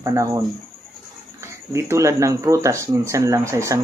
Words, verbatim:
panahon. Di tulad ng prutas, minsan lang sa isang